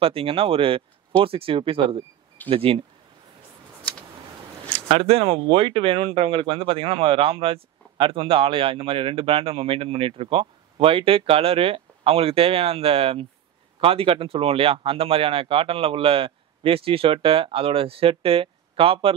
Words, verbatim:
பாத்தீங்கன்னா ஒரு four sixty rupees வருது இந்த ஜீன். அடுத்து நம்ம ஒயிட் வேணுன்றவங்களுக்கு வந்து பாத்தீங்கன்னா நம்ம ராம்ராஜ், அடுத்து வந்து ஆலயா, இந்த மாதிரி ரெண்டு பிராண்ட் நம்ம மெயின்டைன் பண்ணிட்டு இருக்கோம். ஒயிட்டு கலரு அவங்களுக்கு தேவையான அந்த காதி காட்டன் சொல்லுவோம் இல்லையா, அந்த மாதிரியான காட்டன்ல உள்ள வேஷ்டி ஷர்ட்டு, அதோட ஷர்ட்டு, காப்பர்